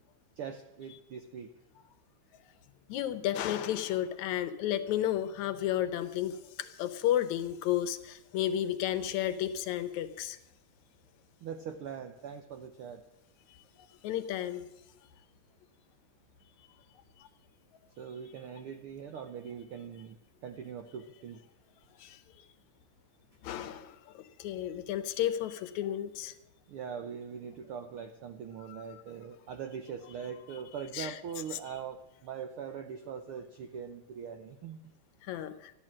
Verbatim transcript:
chest with this week. You definitely should, and let me know how your dumpling uh, folding goes. Maybe we can share tips and tricks. That's a plan. Thanks for the chat. Anytime. So we can end it here, or maybe we can continue up to fifteen. Okay, we can stay for fifteen minutes. Yeah, we, we need to talk like something more like uh, other dishes. Like uh, for example, uh, my favorite dish was uh, chicken biryani. Huh.